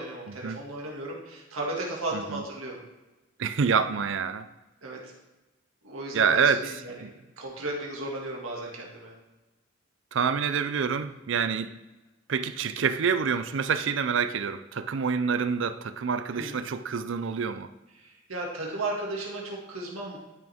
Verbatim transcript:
benim o. Hı hı. Telefonla oynamıyorum. Tablete kafa Hı attığımı hı. hatırlıyorum. Yapma ya. O yüzden Ya, biraz şeyim, evet. yani, kontrol etmekte zorlanıyorum bazen kendimi. Tahmin edebiliyorum. Yani, peki çirkefliğe vuruyor musun? Mesela şeyi de merak ediyorum. Takım oyunlarında takım Hı arkadaşına hı. çok kızdığın oluyor mu? Ya, takım arkadaşıma çok kızmam